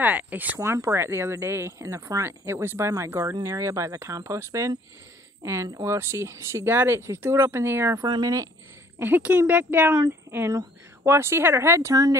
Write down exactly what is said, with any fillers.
got a swamp rat the other day in the front. It was by my garden area, by the compost bin. And, well, she, she got it. She threw it up in the air for a minute. And it came back down. And while she had her head turned,